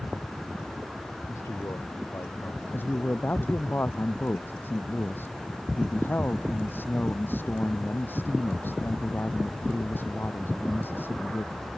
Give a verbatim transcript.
As we were about to embark on boat for Saint Louis, we beheld in the snow and storm many steamers anchored out in the pitiless waters of the Mississippi River.